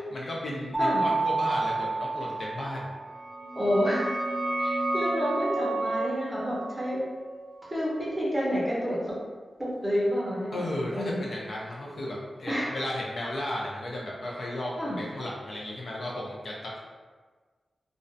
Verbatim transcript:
มันก็บินบินว่อนทั่วบ้านเลยฝนตกหล่นเต็มบ้านโอ้แล้วน้องก็จับมาเนี่ยนะคะแบบใช้คือวิธีการไหนกระโดดตบปุบเลยหรือเปล่าเนี่ยเออน่าจะเป็นอย่างนั้นนะก็คือแบบเห็นเวลาเห็นแมวล่าเนี่ยมันก็จะแบบค่อยๆย่องไปค่ะข้างหลังอะไรอย่างงี้ใช่ไหมแล้วก็คงจะตะ